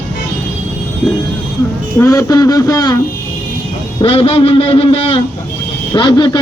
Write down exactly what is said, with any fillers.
ಇವತ್ತಿನ ದಿವಸ ರಾಯಬಾಗ್ ಮಂಡಲದಿಂದ ರಾಜ್ಯ